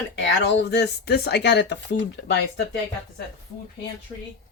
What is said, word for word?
Add all of this. This I got at the food, my stepdad got this at the food pantry.